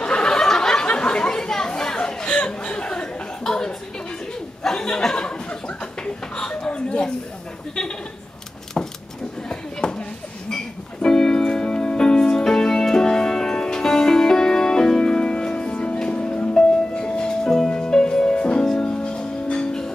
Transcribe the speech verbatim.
Oh, it was you. Oh, no. Yes.